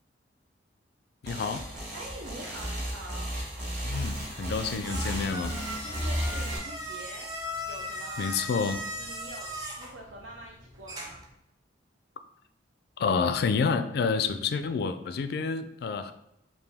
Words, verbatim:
你好，哎，你好，你好，很高兴又见面了。今天是母亲节，有什么没好？错，嗯，你有机会和妈妈一起过吗？呃，很遗憾，呃，首先我我这边呃